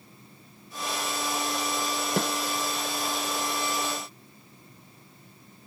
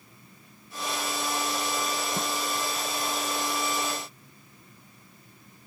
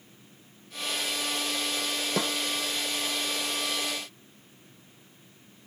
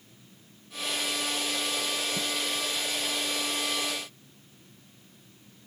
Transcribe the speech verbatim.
(no speech)